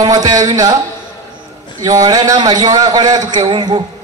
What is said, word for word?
Mote vina nyore na marioga kole tukeumbu